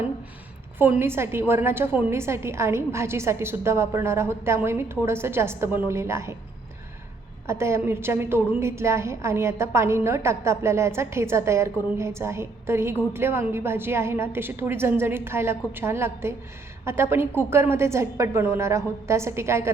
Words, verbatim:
फोडणीसाठी, वरणाच्या फोडणीसाठी आणि भाजीसाठी सुद्धा वापरणार आहोत, त्यामुळे मी थोडंसं जास्त बनवलेलं आहे। आता या मिरच्या मी तोडून घेतल्या आहे आणि आता पाणी न टाकता आपल्याला याचा ठेचा तयार करून घ्यायचा आहे। तर ही घोटले वांगी भाजी आहे ना, त्याची थोडी झणझणीत खायला खूप छान लागते। आता आपण ही कुकरमध्ये झटपट बनवणार आहोत। त्यासाठी काय